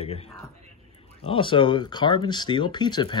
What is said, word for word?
Oh, so carbon steel pizza pan.